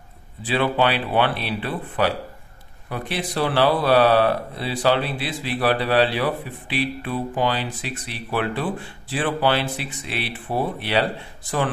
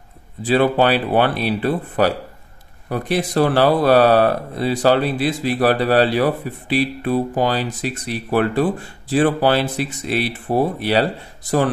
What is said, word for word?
zero point one into five. Okay, so now uh, solving this, we got the value of fifty-two point six equal to zero point six eight four L. So